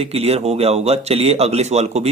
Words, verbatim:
Clear हो गया होगा। चलिए अगले सवाल को भी